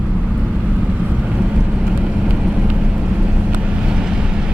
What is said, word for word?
(no speech)